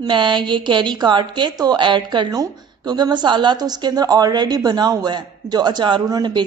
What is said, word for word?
मैं ये कैरी काट के तो ऐड कर लूँ, क्योंकि मसाला तो उसके अंदर ऑलरेडी बना हुआ है जो अचार उन्होंने